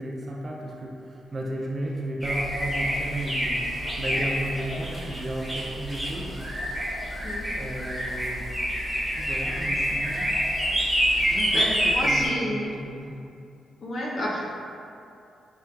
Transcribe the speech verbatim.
C'est sympa parce que bah, t'es jumelé, tu vais pas avoir un thème bah, il y a un peu de temps, tu verras beaucoup de choses. Euh, voilà. Moi, c'est... Ouais, bah,